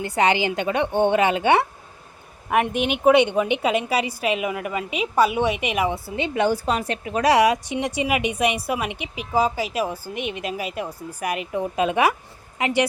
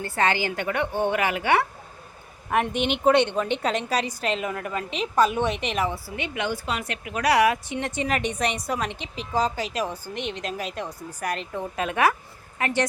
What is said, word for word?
శారీ అంతా కూడా ఓవరాల్గా. అండ్ దీనికి కూడా ఇదిగోండి కలంకారీ స్టైల్లో ఉన్నటువంటి పళ్ళు అయితే ఇలా వస్తుంది. బ్లౌజ్ కాన్సెప్ట్ కూడా చిన్న చిన్న డిజైన్స్తో మనకి పికాక్ అయితే వస్తుంది. ఈ విధంగా అయితే వస్తుంది శారీ టోటల్గా. And just